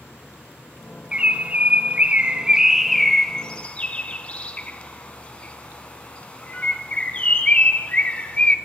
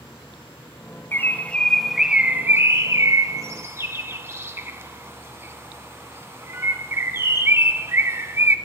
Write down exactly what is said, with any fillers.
(no speech)